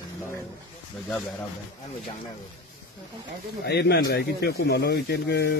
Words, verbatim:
Bây giờ về đâu vậy? Anh mới chẳng nào. Ai mà này cái chưa có mà lôi trên cái